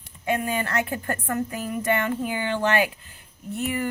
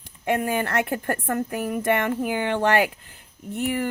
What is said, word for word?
and then I could put something down here like you